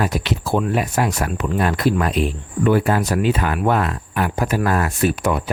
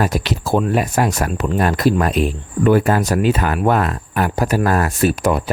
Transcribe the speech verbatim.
อาจจะคิดค้นและสร้างสรรค์ผลงานขึ้นมาเองโดยการสันนิษฐานว่าอาจพัฒนาสืบต่อ